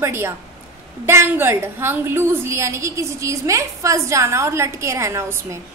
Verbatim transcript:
बढ़िया। डैंगल्ड, हंग लूजली यानी कि किसी चीज में फंस जाना और लटके रहना उसमें।